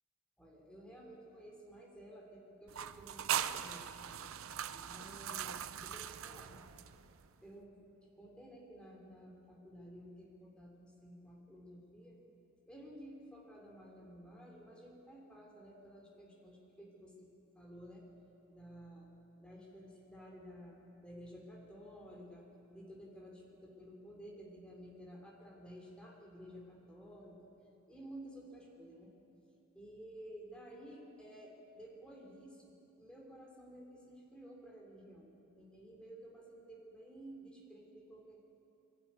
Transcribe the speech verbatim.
Olha, eu realmente conheço mais ela, até porque eu já fui na eu te contei, né, que na, na faculdade eu tive contato assim com a filosofia, mesmo que focada mais na linguagem, mas a gente perpassa, né, pelas questões que feito você falou, né, da, da historicidade da, da Igreja Católica, de toda aquela disputa pelo poder, que antigamente era através da Igreja Católica, e muitas outras coisas, né? E daí, é, depois disso, meu coração meio que se esfriou para a religião, entende? Meio que eu passei um tempo bem descrente de qualquer